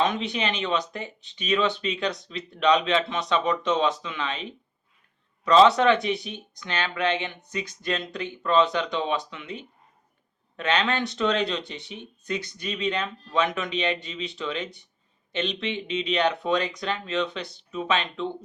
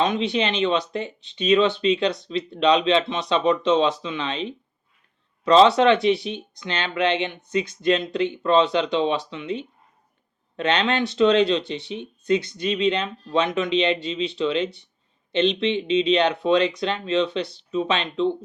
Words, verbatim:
Sound విషయానికి వస్తే stereo speakers with Dolby Atmos సపోర్ట్తో వస్తున్నాయి. ప్రాసెసర్ వచ్చేసి స్నాప్డ్రాగన్ సిక్స్ జెన్ త్రీ ప్రాసెసర్తో వస్తుంది. ర్యామ్ అండ్ స్టోరేజ్ వచ్చేసి six GB RAM, one twenty eight GB storage, LP DDR four X RAM, UFS two point two